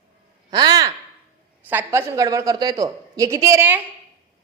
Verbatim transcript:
हा सात पासून गडबड करतोय तो. हे किती आहे रे?